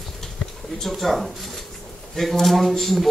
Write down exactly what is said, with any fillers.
일첩장 대검원 신보